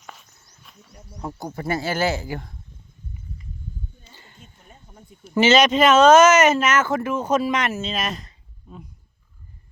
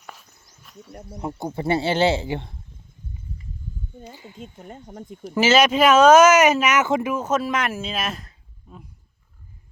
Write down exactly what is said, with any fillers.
ของกูเป็นยังเอเล่อยู่นี่แหละพี่น้องเอ้ยนาคนดูคนมันนี่นะ